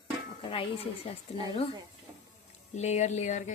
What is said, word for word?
ఒక రైస్ వేసేస్తున్నారు లేయర్ లేయర్గా.